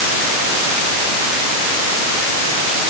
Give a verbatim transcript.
(no speech)